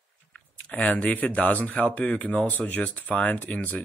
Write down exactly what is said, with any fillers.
And if it doesn't help you, you can also just find in the